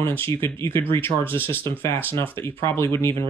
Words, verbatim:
components, you could you could recharge the system fast enough that you probably wouldn't even